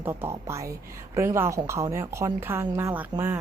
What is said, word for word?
ต่อๆไปเรื่องราวของเขาเนี่ยค่อนข้างน่ารักมาก